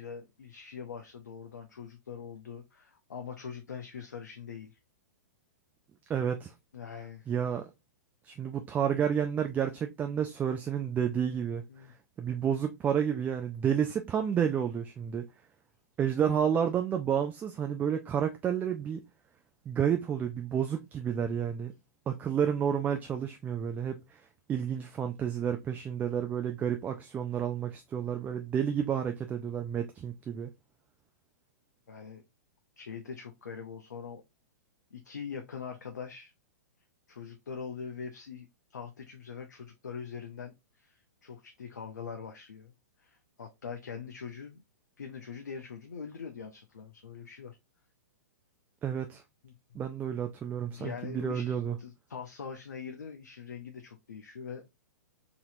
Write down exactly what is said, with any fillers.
ilişkiye başladı, oradan çocuklar oldu. Ama çocuktan hiçbir sarışın değil. Evet. Yani Ya şimdi bu Targaryenler gerçekten de Cersei'nin dediği gibi. Bir bozuk para gibi yani. Delisi tam deli oluyor şimdi. Ejderhalardan da bağımsız hani böyle karakterleri bir garip oluyor. Bir bozuk gibiler yani. Akılları normal çalışmıyor böyle. Hep ilginç fanteziler peşindeler. Böyle garip aksiyonlar almak istiyorlar. Böyle deli gibi hareket ediyorlar. Mad King gibi. yani şey de çok garip o, sonra iki yakın arkadaş çocuklar oluyor ve hepsi taht içi, bu sefer çocukları üzerinden çok ciddi kavgalar başlıyor. Hatta kendi çocuğu, birinin çocuğu diğer çocuğunu öldürüyordu yanlış hatırlamıyorsam, öyle bir şey var. Evet. Ben de öyle hatırlıyorum. Sanki Yani biri iş ölüyordu. taht savaşına girdi, işin rengi de çok değişiyor ve